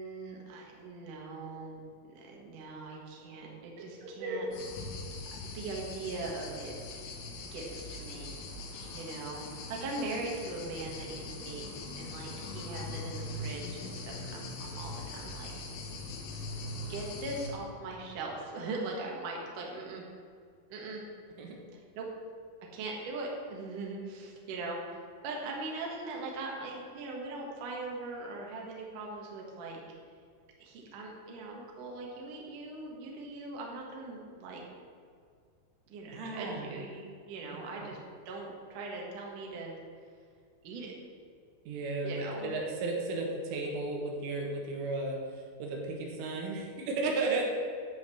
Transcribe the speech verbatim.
Mm, I no, n no, I can't. It just can't the idea of it gets to me, you know? Like, I'm married to a man that eats meat, and, like, he has it in the fridge and stuff, and I'm I'm all the time like, "Get this off my shelf." Like, I might like, "Mm-mm, mm-mm, nope, I can't do it." You know? But, I mean, other than that, like, I I you know, we don't fight over or have any problems with, like he I'm you know, I'm cool, like, "You eat you, you do you, I'm not gonna, like" "you know, judge Yeah. you." You you know? I Yeah. just don't try to tell me to eat it. Yeah, You like, sit know? at sit at sit at the table with your with your, uh with a picket sign.